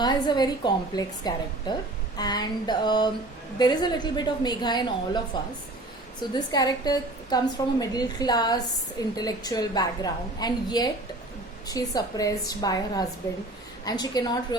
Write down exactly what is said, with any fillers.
is a very complex character, and um, there is a little bit of Megha in all of us. So this character comes from a middle class intellectual background, and yet she is suppressed by her husband, and she cannot really